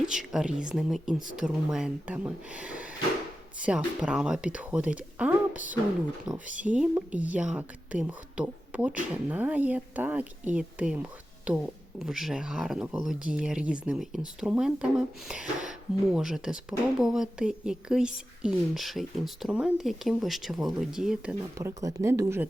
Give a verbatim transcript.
різними інструментами. Ця вправа підходить абсолютно всім, як тим, хто починає, так і тим, хто вже гарно володіє різними інструментами. Можете спробувати якийсь інший інструмент, яким ви ще володієте, наприклад, не дуже